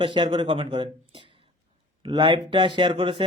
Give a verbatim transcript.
Share করে comment করেন। লাইভটা শেয়ার করেছে